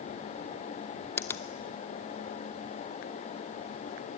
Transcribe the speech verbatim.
(no speech)